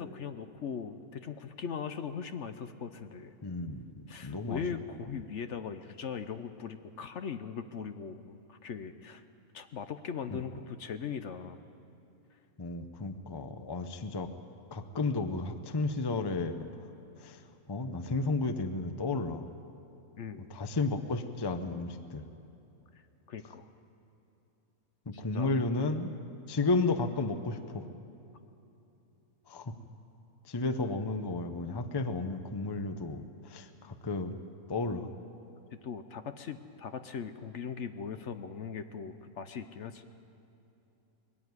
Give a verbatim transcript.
그냥 넣고 대충 굽기만 하셔도 훨씬 맛있었을 것 같은데 음, 너무 왜 맛있어. 거기 위에다가 유자 이런 걸 뿌리고 카레 이런 걸 뿌리고 그렇게 참 맛없게 만드는 것도 재능이다. 어, 그러니까 아 진짜 가끔도 그 학창 시절에 어, 나 생선구이도 있는데 떠올라. 뭐 음, 다시 먹고 싶지 않은 음식들. 그니까 진짜 국물류는 지금도 가끔 먹고 싶어. 집에서 먹는 거 말고 그냥 학교에서 먹는 국물류도 가끔 떠올라. 이제 또 다 같이 다 같이 옹기종기 모여서 먹는 게 또 그 맛이 있긴 하지.